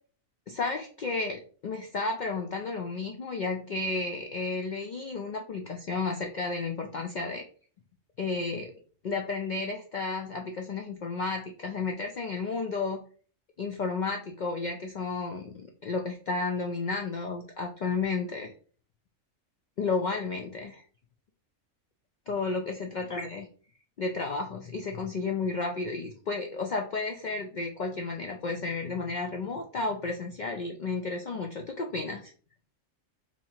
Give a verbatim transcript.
Sabes que me estaba preguntando lo mismo, ya que eh, leí una publicación acerca de la importancia de, eh, de aprender estas aplicaciones informáticas, de meterse en el mundo informático, ya que son lo que están dominando actualmente, globalmente, todo lo que se trata de, de trabajos y se consigue muy rápido y puede, o sea, puede ser de cualquier manera, puede ser de manera remota o presencial y me interesó mucho. ¿Tú qué opinas?